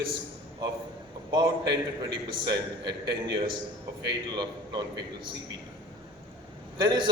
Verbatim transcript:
of about ten to twenty percent at ten years of fatal or non-fatal C P D. There is